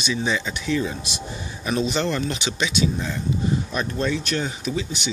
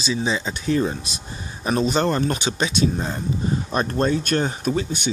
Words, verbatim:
in their adherence, and although I'm not a betting man, I'd wager the witnesses